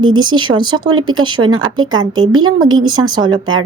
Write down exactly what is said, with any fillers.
didesisyon sa kwalifikasyon ng aplikante bilang maging isang solo parent.